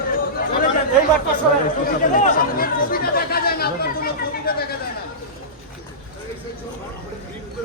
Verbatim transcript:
দেখা যায় না।